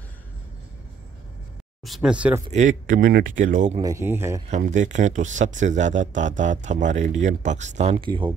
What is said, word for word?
उसमें सिर्फ एक कम्युनिटी के लोग नहीं हैं, हम देखें तो सबसे ज़्यादा तादाद हमारे इंडियन पाकिस्तान की होगी।